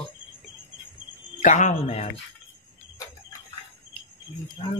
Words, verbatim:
कहाँ हूँ मैं आज?